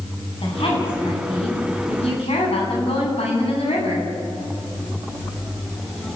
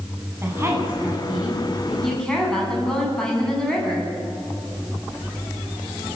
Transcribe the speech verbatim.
The head is worth keeping. If you care about them, go and find them in the river.